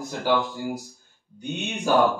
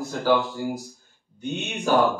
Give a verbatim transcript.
set of strings. These are